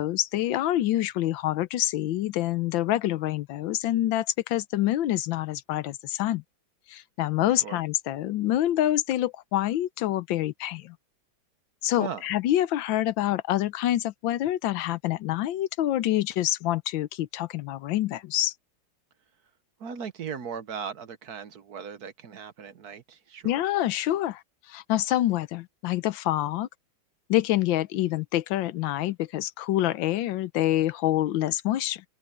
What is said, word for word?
They are usually harder to see than the regular rainbows, and that's because the moon is not as bright as the sun. Now, most Sure. times, though, moonbows they look white or very pale. So, Huh. have you ever heard about other kinds of weather that happen at night, or do you just want to keep talking about rainbows? Well, I'd like to hear more about other kinds of weather that can happen at night. Sure. Yeah, sure. Now, some weather, like the fog, they can get even thicker at night because cooler air they hold less moisture.